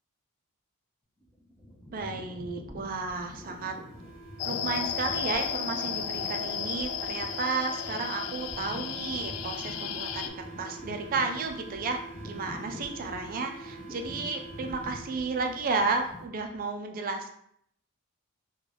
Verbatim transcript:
Baik, wah sangat lumayan sekali ya informasi yang diberikan ini. Ternyata sekarang aku tahu nih proses pembuatan kertas dari kayu gitu ya. Gimana sih caranya? Jadi terima kasih lagi ya udah mau menjelaskan